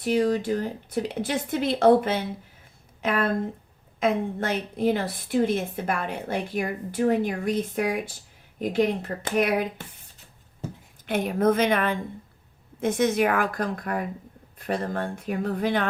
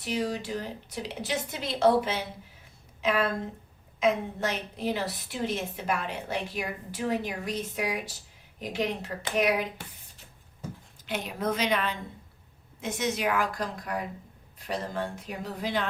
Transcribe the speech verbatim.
to do to just to be open, um, and like, you know, studious about it. Like you're doing your research, you're getting prepared, and you're moving on. This is your outcome card for the month. You're moving on.